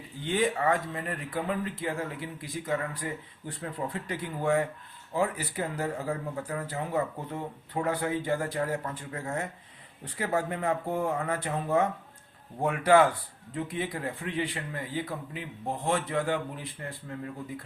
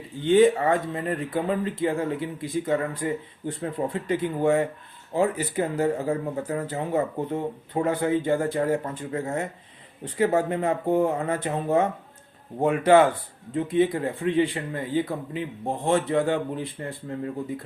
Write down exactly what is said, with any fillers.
ये आज मैंने रिकमेंड भी किया था, लेकिन किसी कारण से उसमें प्रॉफिट टेकिंग हुआ है। और इसके अंदर अगर मैं बताना चाहूँगा आपको तो थोड़ा सा ही ज़्यादा चार या पाँच रुपये का है। उसके बाद में मैं आपको आना चाहूँगा वोल्टास, जो कि एक रेफ्रिजरेशन में, ये कंपनी बहुत ज़्यादा बुलिशनेस में मेरे को दिख